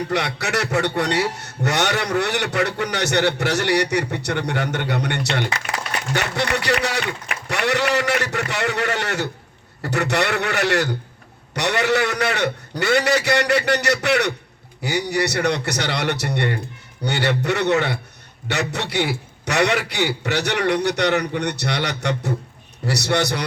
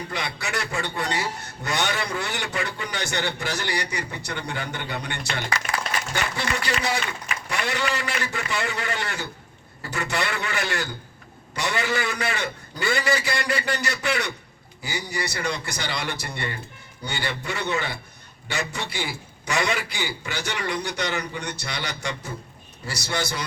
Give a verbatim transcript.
అక్కడే పడుకొని వారం రోజులు పడుకున్నా సరే ప్రజలు ఏ తీర్పిచ్చారో మీరు అందరూ గమనించాలి. డబ్బు ముఖ్యం కాదు. పవర్లో ఉన్నాడు, ఇప్పుడు పవర్ కూడా లేదు. ఇప్పుడు పవర్ కూడా లేదు. పవర్లో ఉన్నాడు, నేనే క్యాండిడేట్ అని చెప్పాడు. ఏం చేశాడో ఒక్కసారి ఆలోచన చేయండి. మీరెవ్వరు కూడా డబ్బుకి పవర్కి ప్రజలు లొంగుతారనుకునేది చాలా తప్పు. విశ్వాసం